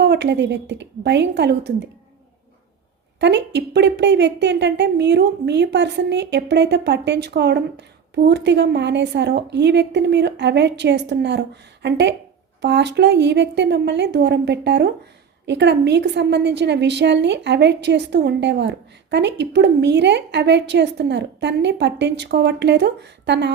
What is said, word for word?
పోవట్లేదు, ఈ వ్యక్తికి భయం కలుగుతుంది. కానీ ఇప్పుడిప్పుడే ఈ వ్యక్తి ఏంటంటే మీరు మీ పర్సన్ని ఎప్పుడైతే పట్టించుకోవడం పూర్తిగా మానేశారో, ఈ వ్యక్తిని మీరు అవాయిడ్ చేస్తున్నారో, అంటే పాస్ట్లో ఈ వ్యక్తి మిమ్మల్ని దూరం పెట్టారు, ఇక్కడ మీకు సంబంధించిన విషయాల్ని అవాయిడ్ చేస్తూ ఉండేవారు. కానీ ఇప్పుడు మీరే అవాయిడ్ చేస్తున్నారు, తన్ని పట్టించుకోవట్లేదు, తన